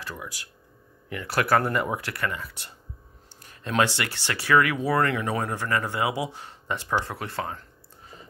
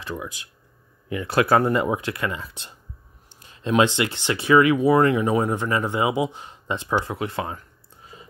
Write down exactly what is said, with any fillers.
afterwards. You know, click on the network to connect. It might say security warning or no internet available. That's perfectly fine.